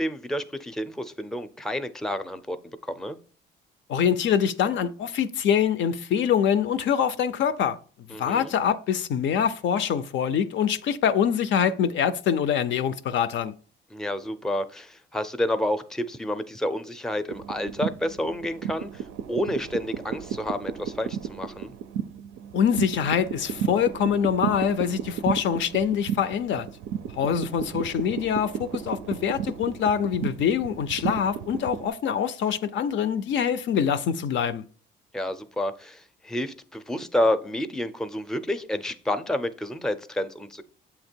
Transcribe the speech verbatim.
widersprüchliche Infos finde und keine klaren Antworten bekomme? Orientiere dich dann an offiziellen Empfehlungen und höre auf deinen Körper. Mhm. Warte ab, bis mehr Forschung vorliegt und sprich bei Unsicherheit mit Ärztinnen oder Ernährungsberatern. Ja, super. Hast du denn aber auch Tipps, wie man mit dieser Unsicherheit im Alltag besser umgehen kann, ohne ständig Angst zu haben, etwas falsch zu machen? Unsicherheit ist vollkommen normal, weil sich die Forschung ständig verändert. Pause von Social Media, Fokus auf bewährte Grundlagen wie Bewegung und Schlaf und auch offener Austausch mit anderen, die helfen, gelassen zu bleiben. Ja, super. Hilft bewusster Medienkonsum wirklich, entspannter mit Gesundheitstrends umzugehen?